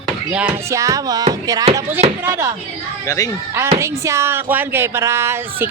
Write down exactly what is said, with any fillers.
Ya, siya mo, tirada po siya, tirada. Garing. Ah, ring siya kuan kay para si